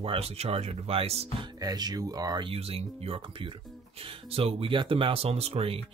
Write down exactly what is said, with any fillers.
wirelessly charge your device as you are using your computer. So we got the mouse on the screen.